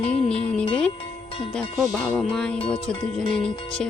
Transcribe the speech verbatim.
নিয়ে নেবে। দেখো বাবা মা এবছর দুজনে নিচ্ছে।